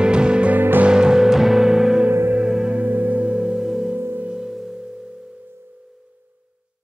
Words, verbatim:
(no speech)